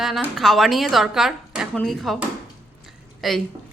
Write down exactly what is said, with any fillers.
না খাওয়া নিয়ে দরকার, এখনই খাও। এই